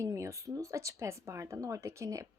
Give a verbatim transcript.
bilmiyorsunuz. Açıp ezberden oradaki hani